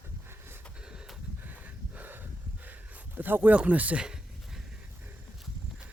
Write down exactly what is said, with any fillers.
Tad haku jagunes see